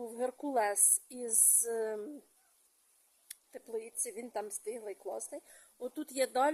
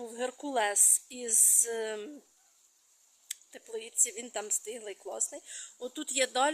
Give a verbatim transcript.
Геркулес із теплиці, він там стиглий, класний. Отут є далі.